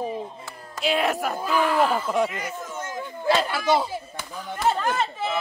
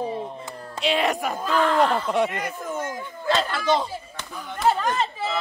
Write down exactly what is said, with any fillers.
¡Esa estuvo! ¡Esa tardó!